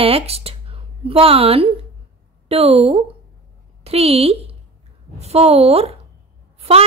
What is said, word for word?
Next, one, two, three, four, five.